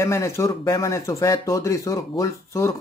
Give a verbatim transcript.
मैंने सुर्ख, बे मैंने सफेद, तोदरी सुर्ख, गुल सुर्ख,